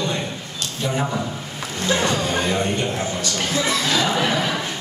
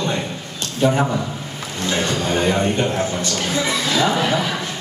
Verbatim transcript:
Don't have one. Yeah, I got to have one somewhere.